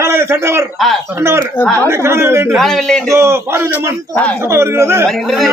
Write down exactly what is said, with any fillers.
சட்டவர் பார்வதி அம்மன் வருகிறது.